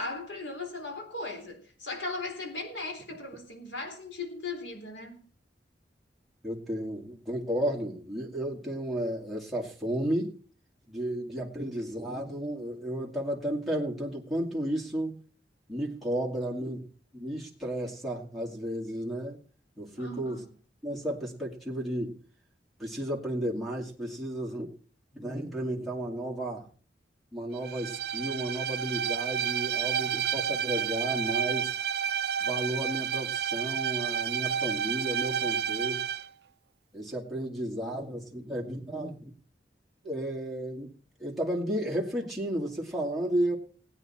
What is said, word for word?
aprendendo essa nova coisa. Só que ela vai ser benéfica para você em vários sentidos da vida, né? Eu tenho, concordo. Eu tenho é, essa fome de, de aprendizado. Eu estava até me perguntando o quanto isso me cobra, me, me estressa às vezes, né? Eu fico uhum. nessa perspectiva de preciso aprender mais, preciso, né, implementar uma nova, uma nova skill, uma nova habilidade, algo que possa agregar mais valor à minha profissão, à minha família, ao meu contexto. Esse aprendizado, assim, é, é, eu estava me refletindo, você falando, e eu